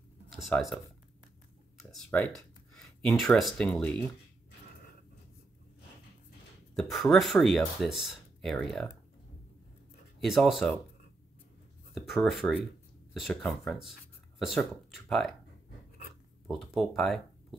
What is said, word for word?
the size of this, right? Interestingly, the periphery of this area is also the periphery, the circumference of a circle, two pi. Pull to pull pi, pull